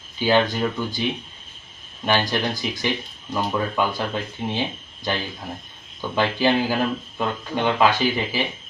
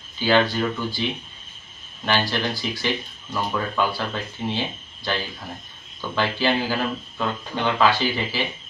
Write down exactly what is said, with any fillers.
টি আর zero two G nine seven six eight নম্বরের Pulsar বাইকটি নিয়ে যাই এখানে। তো বাইকটি আমি এখানে মেলার পাশেই থেকে